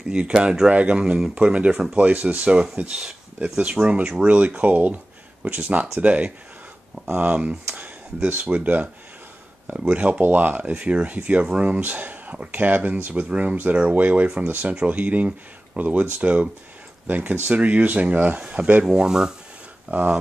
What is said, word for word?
you kind of drag them and put them in different places. So if it's if this room was really cold, which is not today, um, this would uh, would help a lot. If you're if you have rooms or cabins with rooms that are way away from the central heating or the wood stove, then consider using a, a bed warmer. Um,